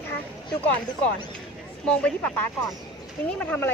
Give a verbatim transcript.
ดูก่อนดูก่อนมองไปที่ป๊าป๊าก่อนทีนี้มาทำอะไร